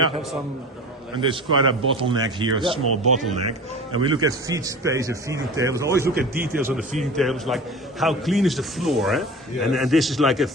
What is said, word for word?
have some, and there's quite a bottleneck here, a yeah. small bottleneck. And we look at feed space and feeding tables. Always look at details on the feeding tables, like how clean is the floor, eh? Yes. And, and this is like a